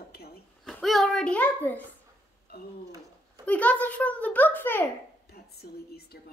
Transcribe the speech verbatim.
Kelly? We already have this. Oh. We got this from the book fair. That silly Easter bunny.